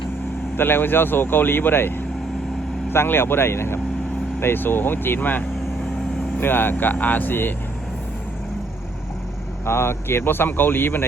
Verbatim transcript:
แต่แรกว่าจะเอาโซ่เกาหลีบ่ได้สั่งแล้วบ่ได้นะครับได้โซ่ของจีนมาเนื้อกับอาซีเกรดบ่ซ้ำเกาหลีมัน